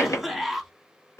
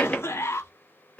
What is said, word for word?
(no speech)